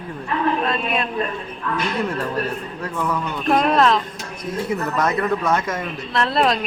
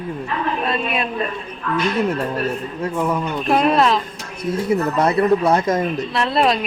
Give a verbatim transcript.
ചിരിക്കുന്നില്ല മര്യാദ. ഇത് കൊള്ളാം. ചിരിക്കുന്നില്ല. ബാക്ക്ഗ്രൗണ്ട് ബ്ലാക്ക് ആയതുകൊണ്ട് നല്ല ഭംഗി.